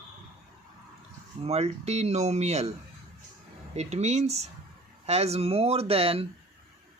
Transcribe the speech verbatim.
multinomial. It means has more than